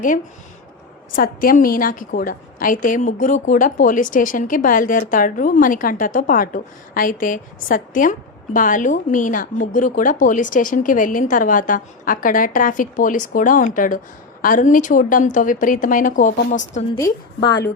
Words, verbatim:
అలాగే సత్యం మీనాకి కూడా. అయితే ముగ్గురు కూడా పోలీస్ స్టేషన్కి బయలుదేరుతాడు మణికంఠతో పాటు. అయితే సత్యం, బాలు, మీనా ముగ్గురు కూడా పోలీస్ స్టేషన్కి వెళ్ళిన తర్వాత అక్కడ ట్రాఫిక్ పోలీస్ కూడా ఉంటాడు. అరుణ్ని చూడడంతో విపరీతమైన కోపం వస్తుంది బాలు.